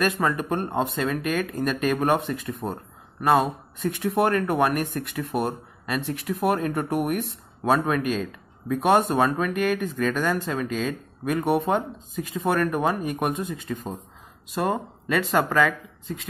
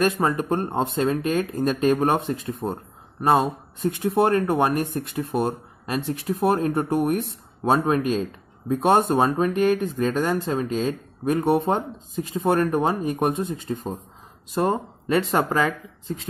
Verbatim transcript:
Nearest multiple of seventy-eight in the table of sixty-four. Now sixty-four into one is sixty-four and sixty-four into two is one hundred twenty-eight. Because one hundred twenty-eight is greater than seventy-eight, we'll go for sixty-four into one equals to sixty-four. So let's subtract sixty-four